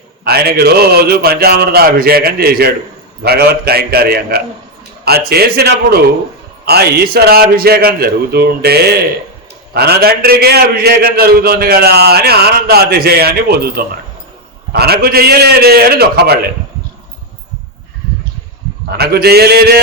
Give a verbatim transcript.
ఆయనకి రోజు పంచామృత అభిషేకం చేశాడు భగవత్ కైంకర్యంగా. ఆ చేసినప్పుడు ఆ ఈశ్వరాభిషేకం జరుగుతూ ఉంటే తన తండ్రికే అభిషేకం జరుగుతుంది కదా అని ఆనంద అతిశయాన్ని పొందుతున్నాడు. తనకు చెయ్యలేదే అని దుఃఖపడలేదు. తనకు చెయ్యలేదే